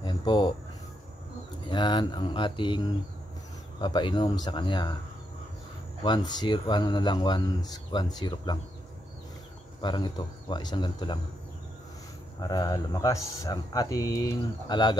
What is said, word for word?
Ayan po. Ayan ang ating papainom sa kanya. One syrup, ano na lang, one, one syrup lang. Parang ito, isang ganito lang. Para lumakas ang ating alaga.